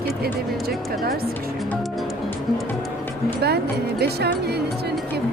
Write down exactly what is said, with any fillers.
hareket edebilecek kadar sıkışıyor. Ben beşer mililitrelik yapıyorum.